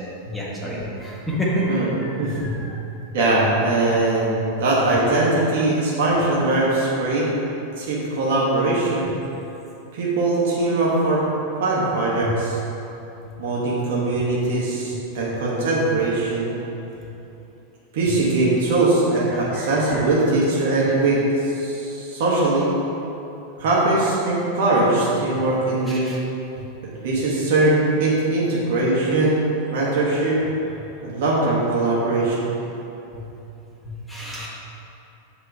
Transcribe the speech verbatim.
Yeah, sorry. Yeah, and that identity is mindful nerves creative collaboration. People team up for fun projects, modding communities, and content creation. P C gave tools and accessibility to elevate socially. Cafes encourage teamwork in gaming, but P Cs turn it integration, mentorship, and long-term collaboration.